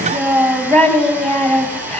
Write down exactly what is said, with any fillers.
running out of